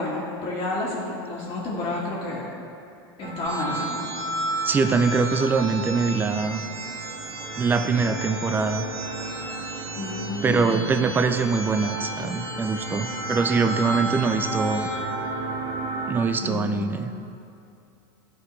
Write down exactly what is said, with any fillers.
Pero ya la, la segunda temporada creo que estaba malísima. Sí, yo también creo que solamente me vi la, la primera temporada. Pero pues me pareció muy buena, o sea, me gustó. Pero sí, últimamente no he visto, no he visto anime.